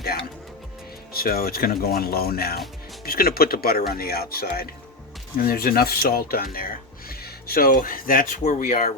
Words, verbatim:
down. So it's going to go on low now. I'm just going to put the butter on the outside. And there's enough salt on there. So that's where we are